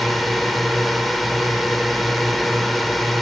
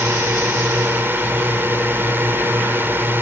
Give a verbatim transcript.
(no speech)